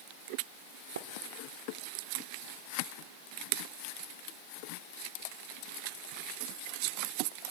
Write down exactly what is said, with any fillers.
(no speech)